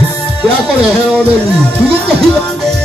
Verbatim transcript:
क्या करे है और